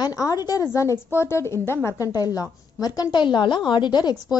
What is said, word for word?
An auditor is an expert in the mercantile law. Mercantile law la auditor expert